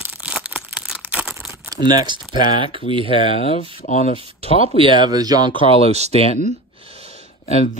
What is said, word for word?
Next pack we have, on the top we have is Giancarlo Stanton. And